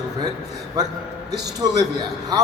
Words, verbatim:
But this is to Olivia. How